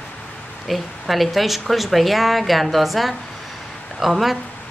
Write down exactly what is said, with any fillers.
ای پلیت هایش کلش به یک اندازه آمد.